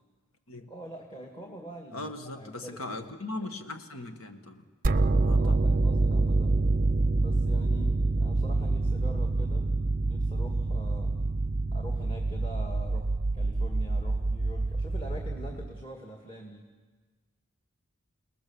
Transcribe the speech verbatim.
اه لا كإقامة بقى اه بالظبط، بس التلاتين ألف. كإقامة مش أحسن مكان طبعا. اه اه طبعا. فاهم قصدك عامة. بس يعني أنا بصراحة نفسي أجرب كده. نفسي أروح آه، أروح هناك كده. أروح كاليفورنيا، أروح نيويورك، أشوف الأماكن اللي أنا كنت أشوفها في الأفلام دي.